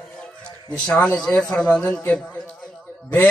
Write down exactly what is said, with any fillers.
निशान ए फरमांदन के